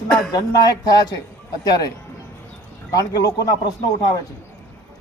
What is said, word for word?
જનનાયક થયા છે અત્યારે, કારણ કે લોકોના પ્રશ્નો ઉઠાવે છે.